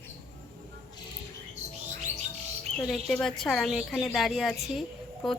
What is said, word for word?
তো দেখতে পাচ্ছ আর আমি এখানে দাঁড়িয়ে আছি।